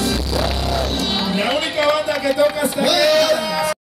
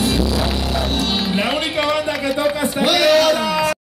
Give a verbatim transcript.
La única banda que toca hasta aquí.